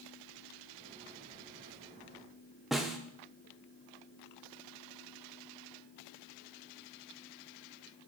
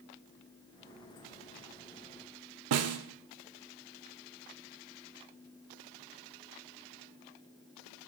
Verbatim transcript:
(no speech)